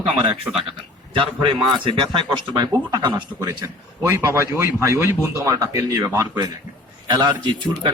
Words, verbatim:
আমার একশো টাকা দেন। যার ঘরে মা আছে, ব্যথায় কষ্ট পায়, বহু টাকা নষ্ট করেছেন, ওই বাবাজি, ওই ভাই, ওই বন্ধু আমার একটা তেল নিয়ে ব্যবহার করে দেখেন। অ্যালার্জি, চুলকানি